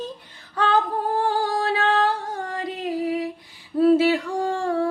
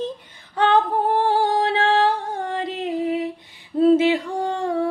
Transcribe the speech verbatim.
আপনারে দেহ